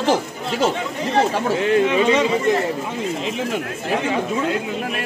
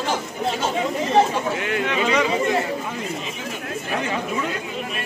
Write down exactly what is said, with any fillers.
దిగు దిగు తమ్ముడు